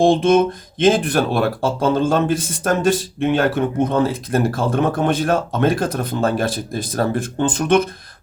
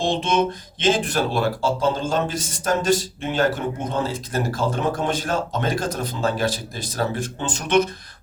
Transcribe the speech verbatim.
olduğu yeni düzen olarak adlandırılan bir sistemdir. Dünya ekonomik buhranın etkilerini kaldırmak amacıyla Amerika tarafından gerçekleştirilen bir unsurdur.